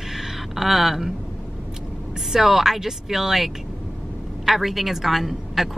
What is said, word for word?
Um, so I just feel like everything has gone according